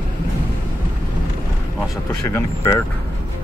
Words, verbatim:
Nossa, já tô chegando aqui perto.